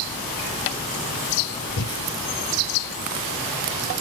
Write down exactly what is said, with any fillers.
(no speech)